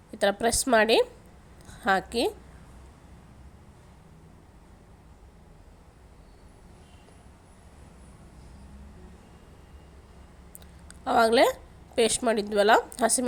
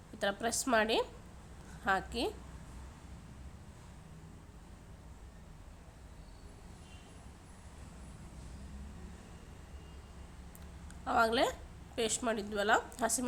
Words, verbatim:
ಈ ಥರ ಪ್ರೆಸ್ ಮಾಡಿ ಹಾಕಿ ಆವಾಗಲೇ ಪೇಸ್ಟ್ ಮಾಡಿದ್ವಲ್ಲ ಹಸಿ